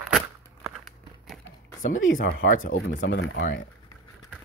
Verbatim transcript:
Some of these are hard to open, and some of them aren't.